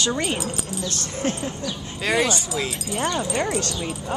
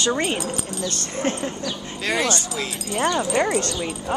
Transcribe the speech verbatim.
Serene in this. Very sweet. Yeah, very sweet.